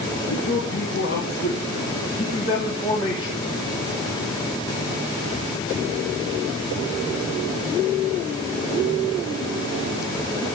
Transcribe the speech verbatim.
Show people how to do it. Keeping them in formation.